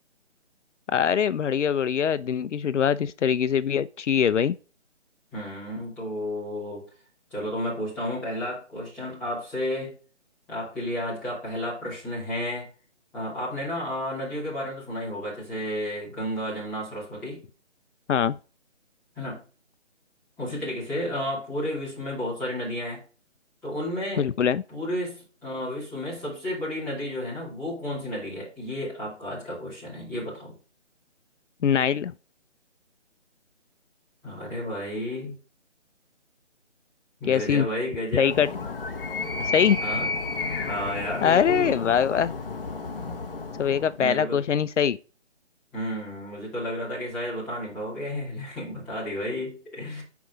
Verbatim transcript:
अरे बढ़िया बढ़िया, दिन की शुरुआत इस तरीके से भी अच्छी है भाई। हम्म तो चलो, तो मैं पूछता हूँ पहला क्वेश्चन आपसे। आपके लिए आज का पहला प्रश्न है। अ, आपने ना अ, नदियों के बारे में तो सुना ही होगा, जैसे गंगा, जमुना, सरस्वती, हाँ। है ना। उसी तरीके से अ, पूरे विश्व में बहुत सारी नदियां हैं। तो उनमें बिल्कुल है। पूरे अ, विश्व में सबसे बड़ी नदी जो है ना, वो कौन सी नदी है, ये आपका आज का क्वेश्चन है, ये बताओ। नाइल। अरे भाई, कैसी? गजब भाई सही गजब। कट। सही। हाँ हाँ यार, अरे बिल्कुल। वाह वाह। सुबह का मुझे पहला लग क्वेश्चन ही सही। हम्म मुझे तो लग रहा था कि शायद बता नहीं पाओगे, लेकिन बता दी भाई।